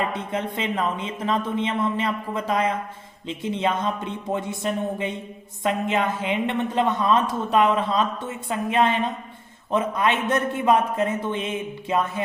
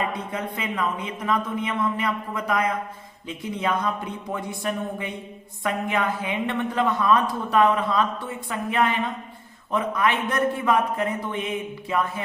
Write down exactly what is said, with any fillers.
Article फिर noun, इतना तो नियम हमने आपको बताया। लेकिन यहाँ प्रीपोजिशन हो गई, संज्ञा, हैंड मतलब हाथ होता है और हाथ तो एक संज्ञा है ना। और आइदर की बात करें तो ये क्या है,